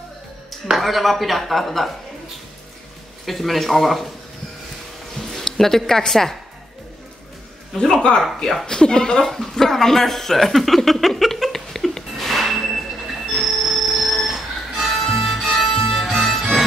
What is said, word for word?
Mä yritän vaan pidättää tätä. Nyt se menis alas. No tykkääks sä? No sillä on karkkia. Mutta vähän on mössöä.